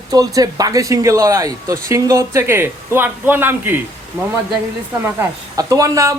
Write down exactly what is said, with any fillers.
চলছে বাঘে সিংহে লড়াই। তো সিংহ হচ্ছে কে? তোমার তোমার নাম কি? মোহাম্মদ জাহিদুল ইসলাম আকাশ। আর তোমার নাম?